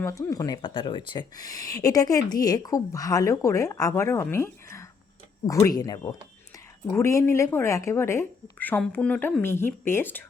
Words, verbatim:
মতন ধনেপাতা রয়েছে। এটাকে দিয়ে খুব ভালো করে আবারও আমি ঘুরিয়ে নেব। ঘুরিয়ে নিলে পরে একেবারে সম্পূর্ণটা মিহি পেস্ট